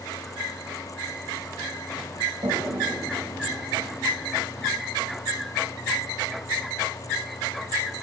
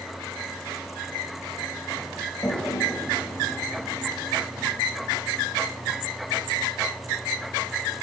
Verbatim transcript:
(no speech)